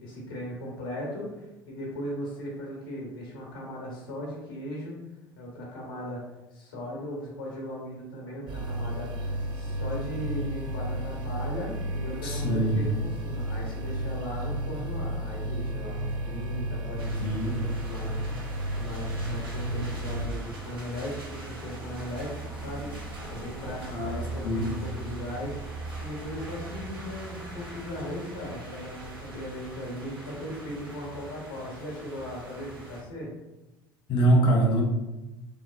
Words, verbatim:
esse creme completo. E depois você faz o quê? Deixa uma camada só de queijo, é outra camada só, ou você pode jogar o milho também, outra camada só de, de batata palha e outra camada de queijo por cima. Aí você deixa lá no forno lá, aí deixa lá uns trinta, quarenta minutos, uma forno elétrico, forno elétrico, sabe? Aí pra mais, um pouco de gás, e depois eu gosto de um pouco de arroz, cara. Está perfeito com a Coca-Cola. Você já chegou a fazer esse café? Não, cara, não,